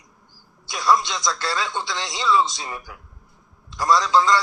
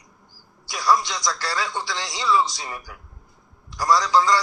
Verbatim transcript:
कि हम जैसा कह रहे हैं उतने ही लोग सीमित हैं। हमारे पंद्रह